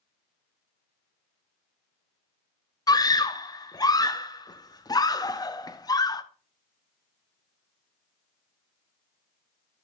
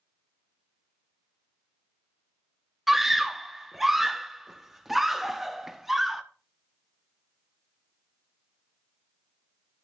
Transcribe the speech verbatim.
(no speech)